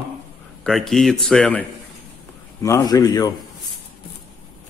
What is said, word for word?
какие цены на жилье.